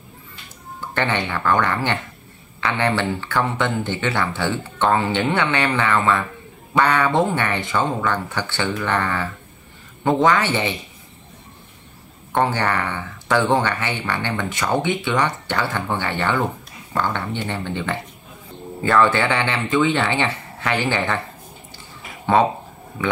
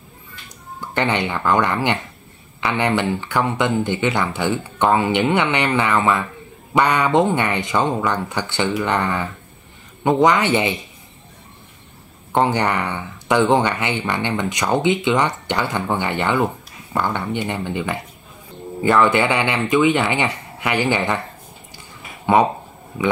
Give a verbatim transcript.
Cái này là bảo đảm nha. Anh em mình không tin thì cứ làm thử. Còn những anh em nào mà ba bốn ngày sổ một lần thật sự là nó quá dày. Con gà từ con gà hay mà anh em mình sổ giết chỗ đó trở thành con gà dở luôn. Bảo đảm với anh em mình điều này. Rồi thì ở đây anh em chú ý cho Hải nha. Hai vấn đề thôi. Một